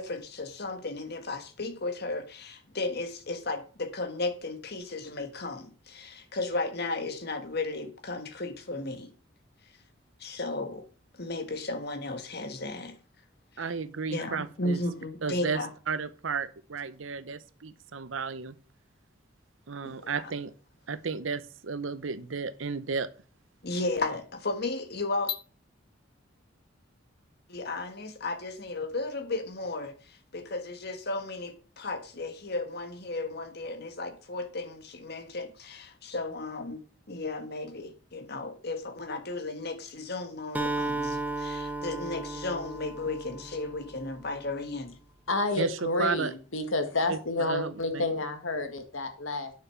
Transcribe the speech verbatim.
reference to something, and if I speak with her, then it's it's like the connecting pieces may come, because right now it's not really concrete for me. So maybe someone else has that. I agree, yeah. Prophetess, mm-hmm. because yeah. that's the other part right there that speaks some volume. Um, I think I think that's a little bit de- in depth. Yeah, for me, you all. Be honest, I just need a little bit more, because there's just so many parts that here, one here, one there, and it's like four things she mentioned. So um yeah, maybe, you know, if when I do the next Zoom on um, the next Zoom, maybe we can see if we can invite her in. I agree, because that's the only thing I heard at that last